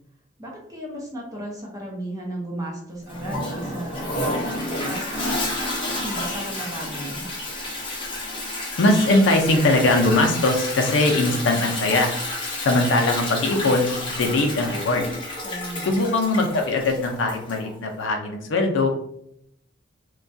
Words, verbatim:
Bakit kaya mas natural sa karamihan ang gumastos agad kaysa sa emergency fund para para marami? Mas enticing talaga ang gumastos kasi instant ang saya. Samantalang ang pag-iipon, delayed ang reward. Kaya nga. Subukan mo magtabi agad ng kahit maliit na bahagi ng sweldo